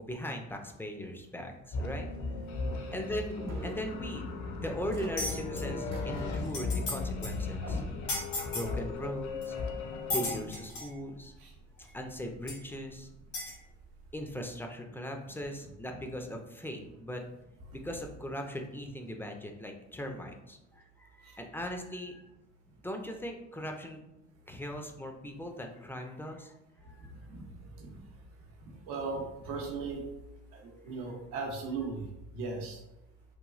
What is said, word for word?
behind taxpayers' backs, right? And then and then we, the ordinary citizens, endure the consequences. Broken roads, dangerous schools, unsafe bridges, infrastructure collapses, not because of fate, but because of corruption eating the budget like termites. And honestly, don't you think corruption kills more people than crime does? Well, personally, you know, absolutely, yes.